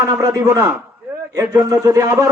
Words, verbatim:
আমরা দিব না। এর জন্য যদি আবার